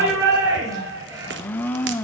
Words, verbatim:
(no speech)